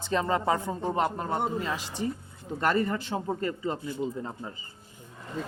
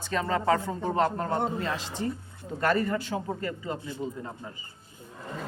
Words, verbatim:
আজকে আমরা পারফর্ম করব আপনার মাধ্যমে আসছি, তো গাড়ির হাট সম্পর্কে একটু আপনি বলবেন আপনার।